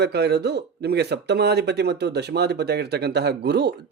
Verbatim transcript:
ಬೇಕಾಗಿರೋದು ನಿಮಗೆ ಸಪ್ತಮಾಧಿಪತಿ ಮತ್ತು ದಶಮಾಧಿಪತಿ ಆಗಿರ್ತಕ್ಕಂತಹ ಗುರು